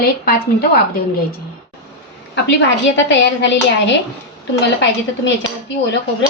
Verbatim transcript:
एक पाच मिनिटं वाफ देऊन घ्यायची। आपली भाजी आता तयार झालेली आहे। तुम्हाला पाहिजे तर तुम्ही याच्यावरती ओलं खोबरं